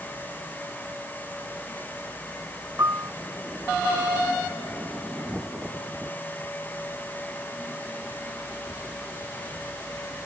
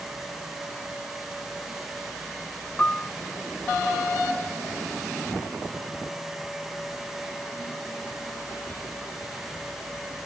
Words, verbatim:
(no speech)